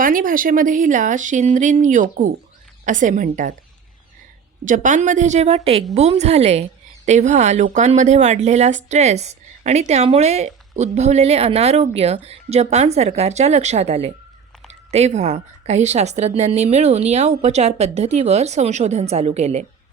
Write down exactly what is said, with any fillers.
जपानी भाषेमध्ये हिला शिनरिन योकू असे म्हणतात. जपानमध्ये जेव्हा टेकबूम झाले तेव्हा लोकांमध्ये वाढलेला स्ट्रेस आणि त्यामुळे उद्भवलेले अनारोग्य जपान सरकारच्या लक्षात आले. तेव्हा काही शास्त्रज्ञांनी मिळून या उपचार पद्धतीवर संशोधन चालू केले.